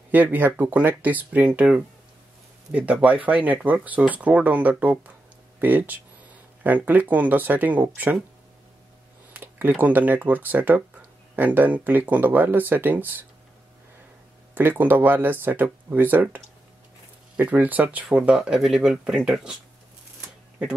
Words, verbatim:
Here we have to connect this printer with the Wi-Fi network. So scroll down the top page and click on the setting option. Click on the network setup and then click on the wireless settings. Click on the wireless setup wizard. It will search for the available printers.